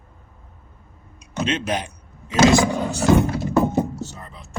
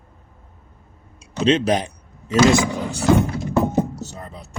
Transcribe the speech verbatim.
put it back in its place. Sorry about that.